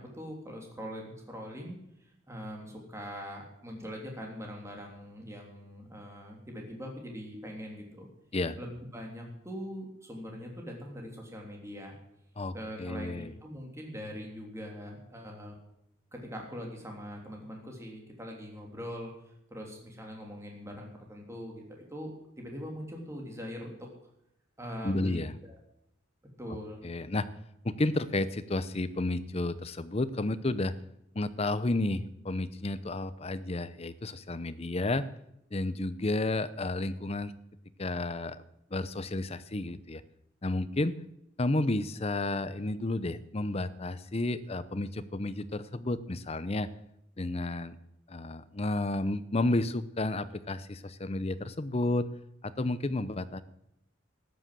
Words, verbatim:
Aku tuh kalau scrolling-scrolling, mmm, suka muncul aja kan barang-barang yang, eee, tiba-tiba aku jadi pengen gitu. Iya. Lebih banyak tuh sumbernya tuh datang dari sosial media. Eee, Oke. selain itu mungkin dari juga, eee, ketika aku lagi sama teman-temanku sih, kita lagi ngobrol, terus misalnya ngomongin barang tertentu gitu, itu tiba-tiba muncul tuh desire untuk, eee, beli Membeli ya? juga. Betul. Oke. Nah, mungkin terkait situasi pemicu tersebut, kamu itu udah mengetahui nih pemicunya itu apa aja, yaitu sosial media dan juga, eee, lingkungan ketika bersosialisasi gitu ya. Nah, mungkin kamu bisa ini dulu deh, membatasi, eee, pemicu-pemicu tersebut. Misalnya dengan, eee, nge membisukan aplikasi sosial media tersebut atau mungkin membata